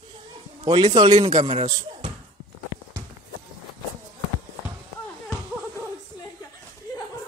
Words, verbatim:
Πολύ θολή είναι η κάμερα σου.